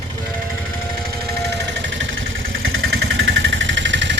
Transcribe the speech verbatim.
(no speech)